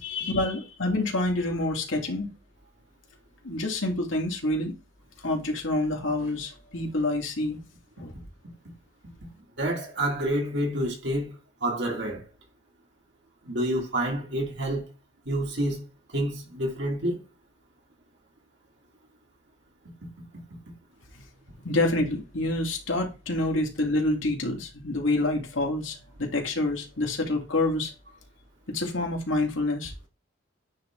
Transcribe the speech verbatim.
Well, I've been trying to do more sketching. Just simple things, really. Objects around the house, people I see. That's a great way to stay observant. Do you find it help you see things differently? Definitely. You start to notice the little details, the way light falls, the textures, the subtle curves. It's a form of mindfulness.